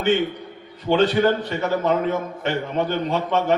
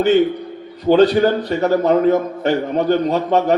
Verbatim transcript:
উনি করেছিলেন সেখানে মাননীয় আমাদের মহাত্মা গান্ধী